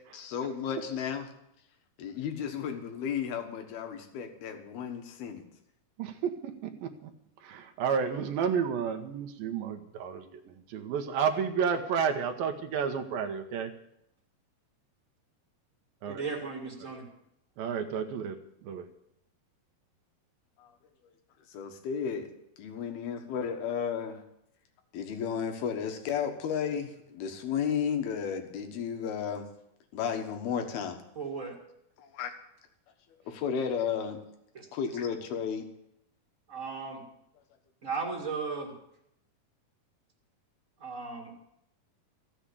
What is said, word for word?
so much now. You just wouldn't believe how much I respect that one sentence. All right, listen, let me run. Let's see my daughter's getting into. Listen, I'll be back Friday. I'll talk to you guys on Friday, okay? All right. Good to hear from you, Mister Tony. All right, talk to you later. Bye-bye. So, Stead, you went in for the, uh, did you go in for the scout play, the swing, or did you uh, buy even more time? For what? For that uh, quick little trade. Um, now I was, uh, um,